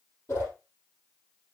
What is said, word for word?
(no speech)